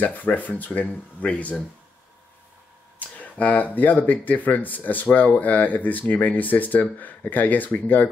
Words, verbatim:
depth reference within reason. Uh, the other big difference as well uh, of this new menu system, okay, yes, we can go